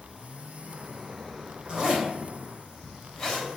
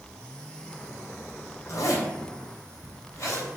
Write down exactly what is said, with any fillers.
(no speech)